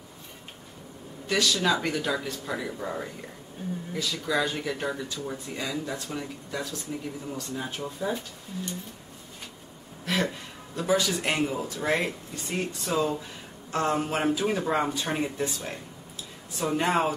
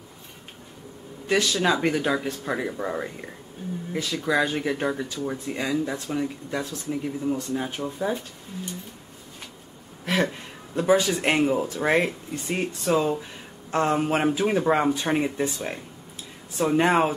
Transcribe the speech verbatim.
this should not be the darkest part of your brow right here. Mm-hmm. It should gradually get darker towards the end. That's when it, that's what's going to give you the most natural effect. Mm-hmm. The brush is angled, right? You see? So um, when I'm doing the brow, I'm turning it this way. So now